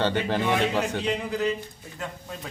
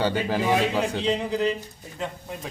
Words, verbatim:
ਸਾਡੇ ਪੈਣੀ ਵਾਲੇ ਪਾਸੇ